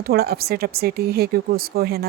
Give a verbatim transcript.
थोड़ा upset upset he है क्योंकि उसको है ना